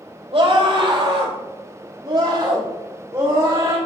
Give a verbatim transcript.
(no speech)